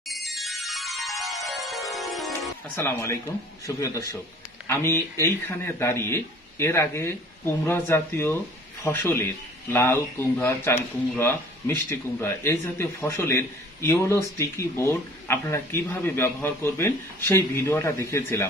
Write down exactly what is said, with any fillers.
আসসালামু আলাইকুম সুপ্রিয় দর্শক, আমি এইখানে দাঁড়িয়ে এর আগে কুমড়া জাতীয় ফসলের লাল কুমড়া, চাল কুমড়া, মিষ্টি কুমড়া এই জাতীয় ফসলের ইয়েলো স্টিকি বোর্ড আপনারা কিভাবে ব্যবহার করবেন সেই ভিডিওটা দেখেছিলাম।